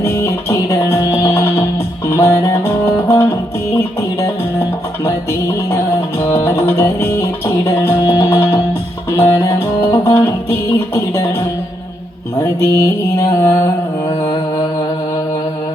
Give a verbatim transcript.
നീട്ടിടണം മനമോഹം തീർത്തിടണം Medina മാരുതനേറ്റിടണം മനമോഹം തീർത്തിടണം Medina.